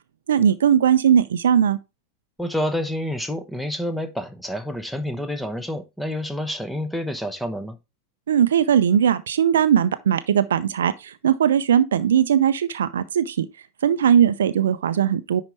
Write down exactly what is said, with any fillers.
那你更关心哪一项呢？我主要担心运输，没车买板材或者成品都得找人送，那有什么省运费的小窍门吗？嗯，可以和邻居啊拼单买板买这个板材，那或者选本地建材市场啊自提，分摊运费就会划算很多。